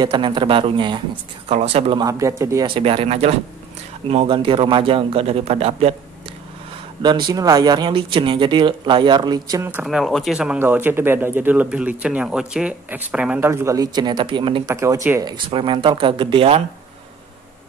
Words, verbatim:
kegiatan yang terbarunya ya. Kalau saya belum update jadi ya saya biarin aja lah. Mau ganti ROM aja enggak daripada update. Dan di sini layarnya licin ya. Jadi layar licin kernel O C sama enggak O C itu beda. Jadi lebih licin yang O C, eksperimental juga licin ya, tapi mending pakai O C. Eksperimental kegedean